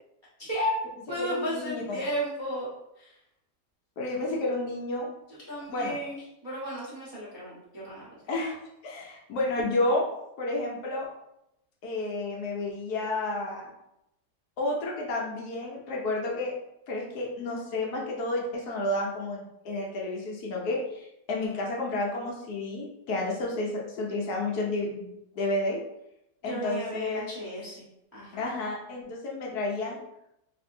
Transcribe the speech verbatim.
¿Qué? Pensé que era ¿Cuándo un pasa el niño. tiempo? Pero yo pensé que era un niño. Yo Bueno, también. Pero bueno, sí me salió que era yo ganándose. bueno, yo, por ejemplo, eh, me veía otro que también recuerdo que, pero es que no sé, más que todo eso no lo daban como en, en el televisión, sino que en mi casa compraban como C D, que antes se, utiliza- se utilizaba mucho el D- DVD. Yo lo veía Entonces, V H S. Ajá. ajá, entonces me traían